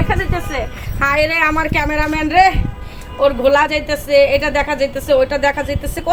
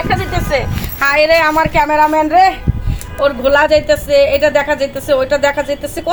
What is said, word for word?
দেখা যাইতেছে হায় রে আমার ক্যামেরাম্যান রে, ওর ঘোলা যাইতেছে, এটা দেখা যাইতেছে, ওইটা দেখা যাইতেছে।